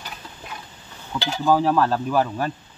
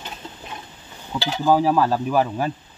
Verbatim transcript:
Kopi kemaunya malam di warung kan?